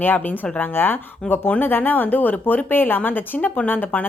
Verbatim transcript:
அப்படின்னு சொல்கிறாங்க. உங்கள் பொண்ணு தானே வந்து ஒரு பொறுப்பே இல்லாமல் அந்த சின்ன பொண்ணு அந்த பணத்தை